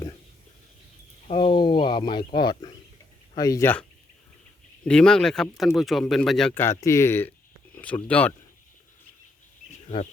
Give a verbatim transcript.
โอ้my god ไอ้ยะดีมากเลยครับท่านผู้ชมเป็นบรรยากาศที่สุดยอดครับ